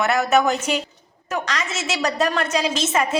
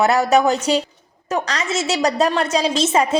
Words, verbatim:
કરાવતા હોય છે। તો આ જ રીતે બધા મરચાંને બી સાથે